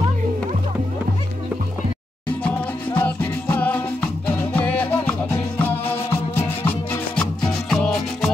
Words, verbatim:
(no speech)